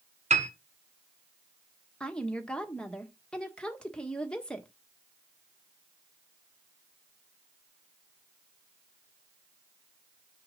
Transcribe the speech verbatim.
I am your godmother and have come to pay you a visit.